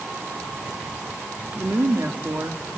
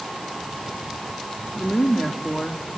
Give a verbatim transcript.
The moon, therefore,